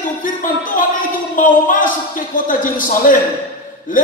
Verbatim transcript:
Yung firman Tuhan itu mau masuk ke kota Yerusalem.